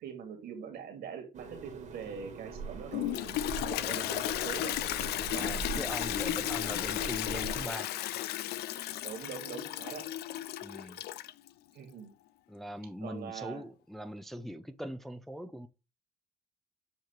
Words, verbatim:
khi mà người tiêu dùng đó đã đã được marketing về cái sản phẩm đó rồi cái ông vậy cái ông là bên trung gian thứ ba. Đúng đúng đúng đó. Ừ. là mình Còn, uh... số là mình sở hữu cái kênh phân phối của